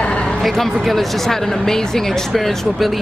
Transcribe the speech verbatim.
Hey Comfort Killers just had an amazing experience with Billie